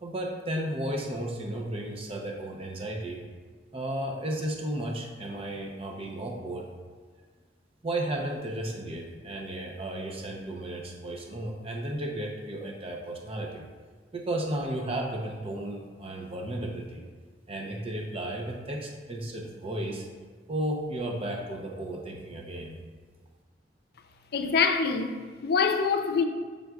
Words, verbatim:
But then voice notes, you know, produce uh, their own anxiety. Uh, is this too much? Am I uh, being awkward? Why haven't they listened yet? And yeah, uh, you send two minutes voice note and then regret your entire personality. Because now you have given tone and vulnerability. And if they reply with text instead of voice, oh, you are back to the overthinking again. Exactly. Voice notes